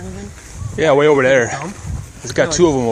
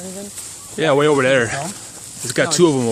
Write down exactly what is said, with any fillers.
Yeah, way over there. It's got two of them.